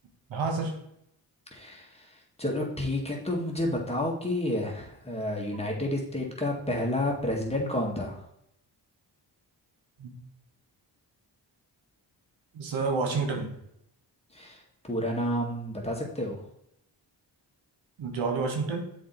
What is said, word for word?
हाँ सर। चलो ठीक है, तो मुझे बताओ कि यूनाइटेड स्टेट का पहला प्रेसिडेंट कौन था। Sir Washington. पूरा नाम बता सकते हो। George Washington.